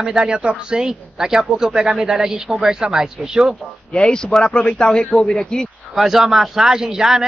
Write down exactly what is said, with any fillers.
A medalhinha top cem, daqui a pouco eu pego a medalha e a gente conversa mais, fechou? E é isso, bora aproveitar o recovery aqui, fazer uma massagem já, né?